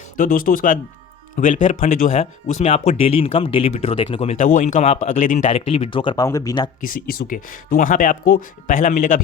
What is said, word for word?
तो दोस्तों उसके बाद वेलफेयर फंड जो है उसमें आपको डेली इनकम डेली विड्रॉ देखने को मिलता है। वो इनकम आप अगले दिन डायरेक्टली विड्रॉ कर पाओगे बिना किसी इशू के। तो वहाँ पे आपको पहला मिलेगा